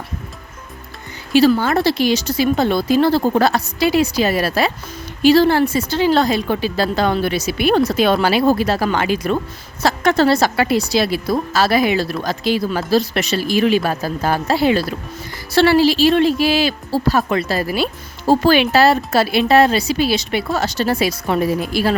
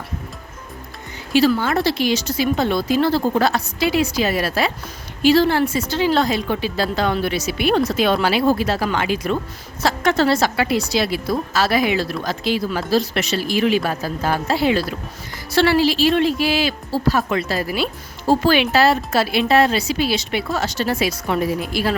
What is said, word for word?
ಇದು ಮಾಡೋದಕ್ಕೆ ಎಷ್ಟು ಸಿಂಪಲ್ಲು, ತಿನ್ನೋದಕ್ಕೂ ಕೂಡ ಅಷ್ಟೇ ಟೇಸ್ಟಿಯಾಗಿರುತ್ತೆ. ಇದು ನನ್ನ ಸಿಸ್ಟರ್ ಇನ್ ಲಾ ಹೇಳ್ಕೊಟ್ಟಿದ್ದಂಥ ಒಂದು ರೆಸಿಪಿ. ಒಂದು ಸತಿ ಅವ್ರ ಮನೆಗೆ ಹೋಗಿದ್ದಾಗ ಮಾಡಿದ್ರು, ಸಖತ್ ಅಂದರೆ ಸಖತ್ ಟೇಸ್ಟಿಯಾಗಿತ್ತು. ಆಗ ಹೇಳಿದ್ರು ಅದಕ್ಕೆ ಇದು ಮದ್ದೂರು ಸ್ಪೆಷಲ್ ಈರುಳ್ಳಿ ಬಾತ್ ಅಂತ ಅಂತ ಹೇಳಿದ್ರು. ಸೊ ನಾನಿಲ್ಲಿ ಈರುಳ್ಳಿಗೆ ಉಪ್ಪು ಹಾಕ್ಕೊಳ್ತಾ ಇದ್ದೀನಿ. ಉಪ್ಪು ಎಂಟೈರ್ ಕರ್ ಎಂಟೈರ್ ರೆಸಿಪಿಗೆ ಎಷ್ಟು ಬೇಕೋ ಅಷ್ಟನ್ನು ಸೇರಿಸ್ಕೊಂಡಿದ್ದೀನಿ. ಈಗ